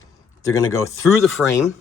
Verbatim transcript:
They're gonna go through the frame